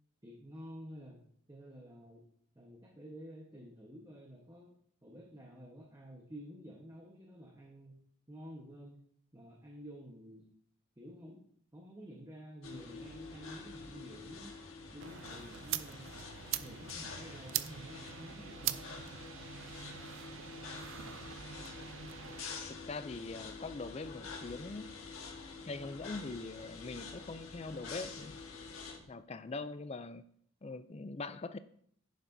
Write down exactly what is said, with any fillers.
Thì ngon hay là cho nên là là, là chắc để, để để tìm thử coi là có đầu bếp nào hay là có ai mà chuyên hướng dẫn nấu cho nó mà ăn ngon được không, mà ăn vô mình kiểu không không không có nhận ra nhiều mình ăn ăn những cái dinh dưỡng như cái này cũng như nhiều cái hại rồi không Thực ra thì ờ, các đầu bếp nổi tiếng hay hướng dẫn thì ờ, mình cũng không theo đầu bếp nào cả đâu, nhưng mà ừ, bạn có thể